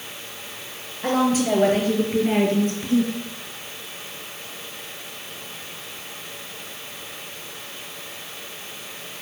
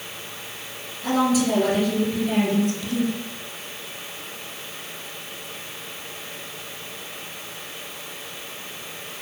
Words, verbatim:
I long to know whether he would be married in his pew.